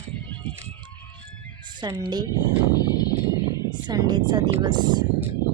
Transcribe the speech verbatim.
Sunday संडेचा दिवस